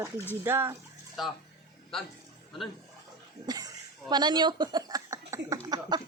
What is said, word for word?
Ati Jida. Ta. Tan. Manan. Manan yo.